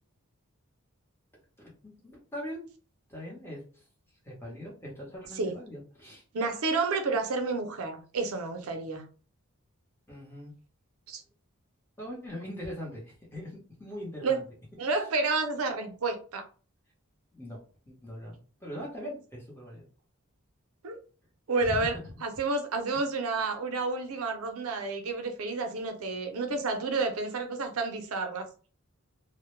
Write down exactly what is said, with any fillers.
Está bien, está bien, es, es válido, es totalmente sí. válido. Nacer hombre pero hacerme mujer, eso me gustaría. Uh-huh. Oh, bueno, interesante, muy interesante. No, no esperabas esa respuesta. No, no, no, pero no, está bien, es súper válido. Bueno, a ver, hacemos, hacemos una, una última ronda de qué preferís, así no te, no te saturo de pensar cosas tan bizarras.